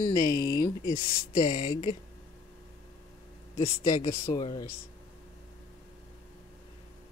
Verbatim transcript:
name is Steg, the Stegosaurus.